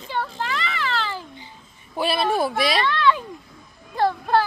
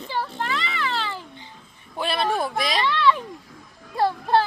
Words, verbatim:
ถูกบ้างพูดให้มันถูกสิถูกบ้าง